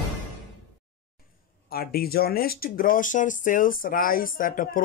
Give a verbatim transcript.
A dishonest grocer sells rice at a